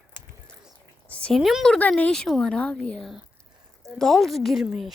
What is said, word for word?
Senin burada ne işin var abi ya? Dal girmiş.